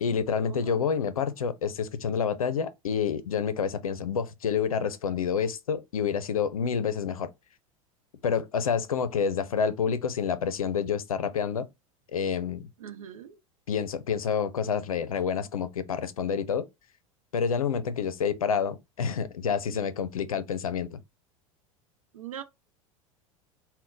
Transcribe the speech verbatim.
Y literalmente yo voy, me parcho, estoy escuchando la batalla y yo en mi cabeza pienso, bof, yo le hubiera respondido esto y hubiera sido mil veces mejor. Pero, o sea, es como que desde afuera del público, sin la presión de yo estar rapeando, em, Ujú. pienso, pienso cosas re, re buenas como que para responder y todo. Pero ya en el momento en que yo estoy ahí parado, ya sí se me complica el pensamiento. No,